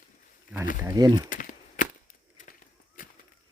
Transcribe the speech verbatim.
Antarin.